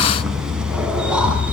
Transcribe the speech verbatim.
(no speech)